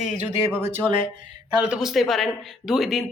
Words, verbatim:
যদি এভাবে চলে তাহলে তো বুঝতেই পারেন দুই দিন